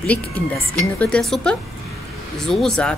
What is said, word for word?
Blick in das Innere der Suppe. So sah